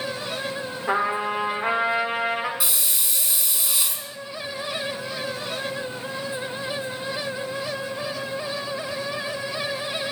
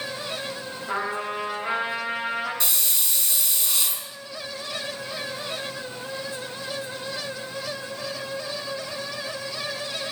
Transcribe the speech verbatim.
(no speech)